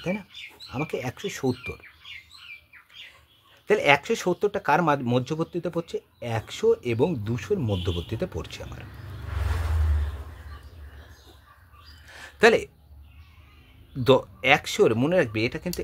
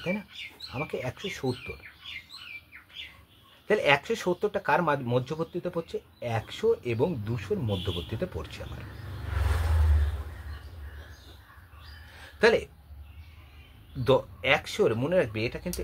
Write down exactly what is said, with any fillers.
তাই না? আমাকে একশো সত্তর, তাহলে একশো সত্তরটা কার মধ্যবর্তীতে পড়ছে? একশো এবং দুশোর মধ্যবর্তীতে পড়ছে আমার। তাহলে একশোর মনে রাখবে, এটা কিন্তু